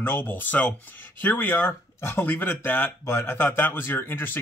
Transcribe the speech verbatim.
noble. So here we are. I'll leave it at that, but I thought that was your interesting